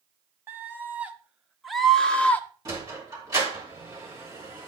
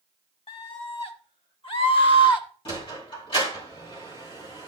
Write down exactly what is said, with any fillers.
(no speech)